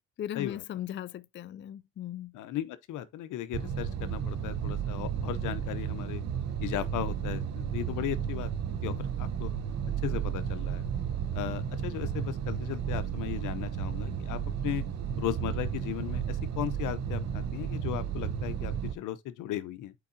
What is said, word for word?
फिर सही हमें बात है। समझा सकते हैं उन्हें। हुँ। अ, नहीं अच्छी बात है ना कि देखिए रिसर्च करना पड़ता है थोड़ा-सा औ और जानकारी हमारे इज़ाफ़ा होता है इसमें, तो ये तो बड़ी अच्छी बात है कि और आपको अच्छे से पता चल रहा है। अ, अच्छा जो ऐसे बस चलते-चलते आपसे मैं ये जानना चाहूँगा कि आप अपने रोज़मर्रा के जीवन में ऐसी कौन-सी आदतें अपनाती हैं कि जो आपको लगता है कि आपकी जड़ों से जुड़ी हुई हैं?